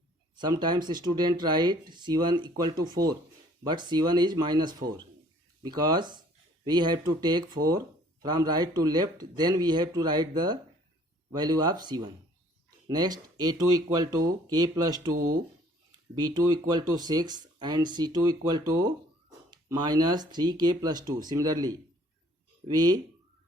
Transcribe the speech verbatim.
Sometimes student write C one equal to four, but C one is minus four, because we have to take four from right to left, then we have to write the value of C one. Next, A two equal to K plus two, B two equal to six, and C two equal to minus three K plus two. Similarly, we